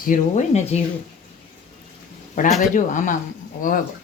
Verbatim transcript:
જીરું હોય ને જીરું પણ હવે જો આમાં